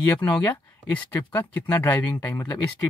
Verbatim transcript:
ये अपना हो गया इस ट्रिप का कितना ड्राइविंग टाइम, मतलब इस ट्रिप